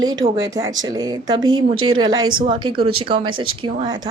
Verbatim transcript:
Late हो गए थे एक्चुअली, तभी मुझे रियलाइज़ हुआ कि गुरुजी का मैसेज क्यों आया था।